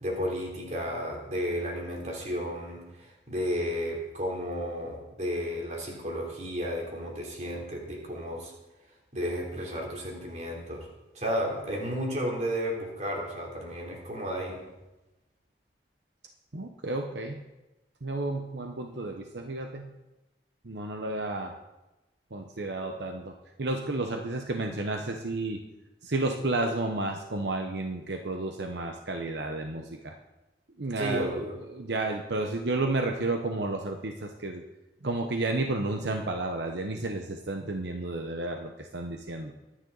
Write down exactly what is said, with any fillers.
de política, de la alimentación, de cómo, de la psicología, de cómo te sientes, de cómo s- debes expresar tus sentimientos. O sea, es mucho donde debes buscar, o sea, también es como de ahí. Ok, ok. Tiene un buen punto de vista, fíjate. No, no lo había considerado tanto. Y los, los artistas que mencionaste, sí, sí los plasmo más como alguien que produce más calidad de música. Sí, Ah, obvio. ya, pero si yo lo me refiero como los artistas que como que ya ni pronuncian palabras, ya ni se les está entendiendo de de veras lo que están diciendo.